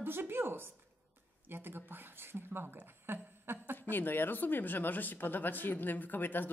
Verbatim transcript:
duży biust. Ja tego pojąć nie mogę. Nie no, ja rozumiem, że może się podobać jednym kobieta z